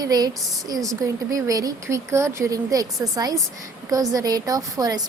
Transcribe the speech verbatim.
rates is going to be very quicker during the exercise because the rate of